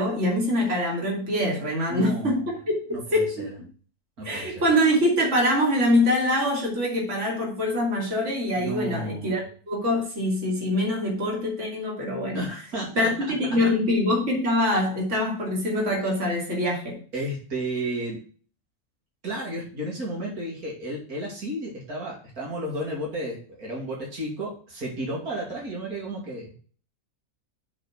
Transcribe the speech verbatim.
Y a mí se me acalambró el pie remando. No, no puede sí. ser. No puede ser. Cuando dijiste paramos en la mitad del lago, yo tuve que parar por fuerzas mayores y ahí, no. bueno, estirar un poco. Sí, sí, sí, menos deporte tengo, pero bueno. Perdón que te interrumpí, vos que estabas, estabas por decirme otra cosa de ese viaje. Este, claro, yo, yo en ese momento dije, él, él así, estaba, estábamos los dos en el bote, era un bote chico, se tiró para atrás y yo me quedé como que...